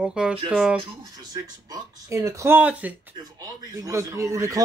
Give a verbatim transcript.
All kind of stuff. Just two for six bucks? In the closet. If Arby's you can go in the closet.